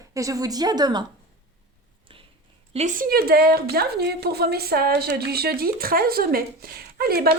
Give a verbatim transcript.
et je vous dis à demain. Les signes d'air, bienvenue pour vos messages du jeudi treize mai. Allez, balance.